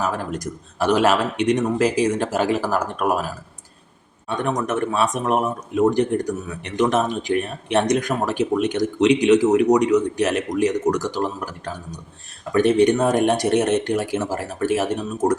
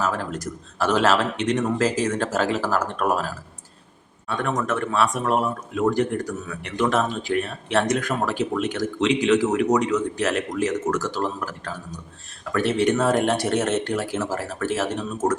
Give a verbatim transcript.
അവനെ വിളിച്ചത്. അതുപോലെ അവൻ ഇതിന് മുമ്പേയൊക്കെ ഇതിൻ്റെ പിറകിലൊക്കെ നടന്നിട്ടുള്ളവനാണ്. അതിനെ കൊണ്ട് അവർ മാസങ്ങളോളം ലോഡ്ജൊക്കെ എടുത്ത് നിന്ന്. എന്തുകൊണ്ടാണെന്ന് വെച്ച് കഴിഞ്ഞാൽ ഈ അഞ്ച് ലക്ഷം മുടക്കിയ പുള്ളിക്ക് അത് ഒരു കിലോയ്ക്ക് ഒരു കോടി രൂപ കിട്ടിയാലേ പുള്ളി അത് കൊടുക്കത്തുള്ളൂ എന്ന് പറഞ്ഞിട്ടാണ് നിന്നത്. അപ്പോഴത്തേക്ക് വരുന്നവരെല്ലാം ചെറിയ റേറ്റുകളൊക്കെയാണ് പറയുന്നത്. അപ്പോഴത്തേക്ക് അതിനൊന്നും കൊടുക്കാൻ